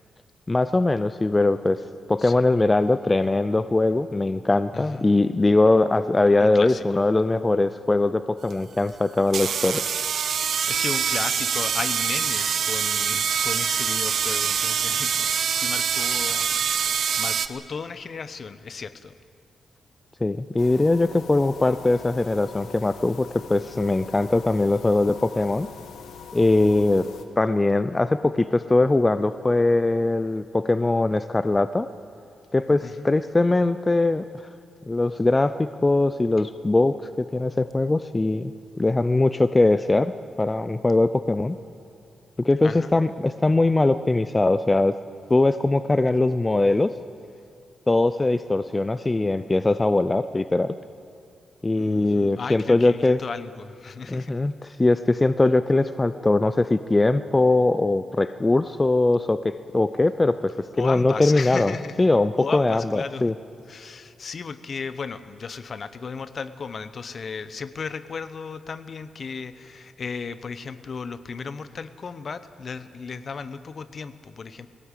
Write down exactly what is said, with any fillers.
Más o menos, sí, pero pues Pokémon Esmeralda, tremendo juego, me encanta Ujú. y digo, a, a día Un de hoy es uno de clásico. los mejores juegos de Pokémon que han sacado en la historia. Es que es un clásico, hay memes con, con ese videojuego, entonces sí marcó, marcó toda una generación, es cierto. Sí, y diría yo que formo parte de esa generación que marcó porque pues me encantan también los juegos de Pokémon. Eh, también hace poquito estuve jugando fue el Pokémon Escarlata, que pues Ujú. tristemente los gráficos y los bugs que tiene ese juego sí dejan mucho que desear para un juego de Pokémon, porque pues Ajá. está, está muy mal optimizado, o sea, tú ves cómo cargan los modelos, todo se distorsiona si empiezas a volar, literal. Mm, Y ay, siento creo que he yo que, visto algo. ujú, sí es que siento yo que les faltó, no sé si tiempo o recursos o qué, o qué, pero pues es que O no, no ambas. terminaron. Sí, o un O poco de ambas, ambas, claro. sí. Sí, porque, bueno, yo soy fanático de Mortal Kombat, entonces siempre recuerdo también que, eh, por ejemplo, los primeros Mortal Kombat le- les daban muy poco tiempo, por ejemplo.